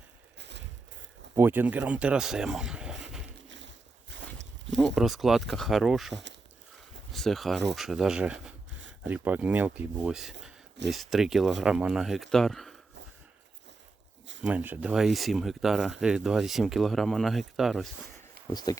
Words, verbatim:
Потінгером терасемом. Ну, розкладка хороша. Все хороше. Даже ріпак мелкий, бо ось десь три кілограма на гектар. Менше, два і сім гектара, два і сім кілограма на гектар. Ось, ось такий